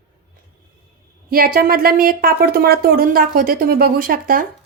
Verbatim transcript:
याच्यामधला मी एक पापड तुम्हाला तोडून दाखवते, तुम्ही बघू शकता.